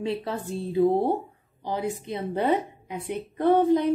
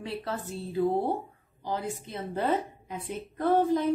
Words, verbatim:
make a zero और इसके अंदर ऐसे कर्व लाइन